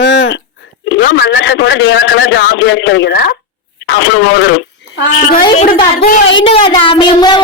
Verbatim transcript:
ఇగో మళ్ళీ కూడా దేవకలో జాబ్ చేస్తుంది కదా, అప్పుడు పోదురు. ఇప్పుడు డబ్బు అయింది కదా మేము